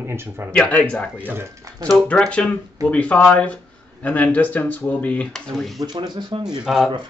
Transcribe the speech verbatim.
inch in front of it. Yeah, exactly. Yeah. Okay. So direction will be five, and then distance will be three. Which one is this one? Uh,